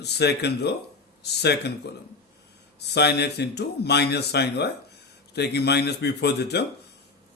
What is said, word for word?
second row, second column. Sin x into minus sin y, taking minus before the term.